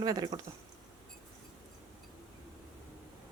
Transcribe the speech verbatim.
വിതറി കൊടുത്തു.